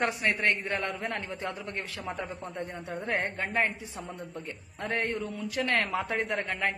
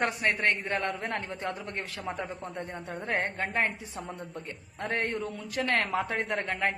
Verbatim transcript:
ನಮಸ್ಕಾರ ಸ್ನೇಹಿತರೆ, ಹೇಗಿದ್ದೀರಲ್ಲ ಅಲ್ವೇ? ನಾನು ಇವತ್ತು ಯಾವ್ದ್ರ ಬಗ್ಗೆ ವಿಷಯ ಮಾತಾಡಬೇಕು ಅಂತ ಇದ್ದೀನಿ ಅಂತ ಹೇಳಿದ್ರೆ ಗಂಡ ಹೆಂಡತಿ ಸಂಬಂಧದ ಬಗ್ಗೆ. ಅಂದ್ರೆ ಇವರು ಮುಂಚೆನೆ ಮಾತಾಡಿದ್ದಾರೆ ಗಂಡ